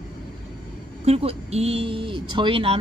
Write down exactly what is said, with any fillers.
그리고 이 저희 나는